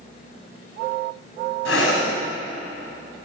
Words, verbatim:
(no speech)